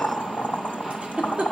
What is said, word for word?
(no speech)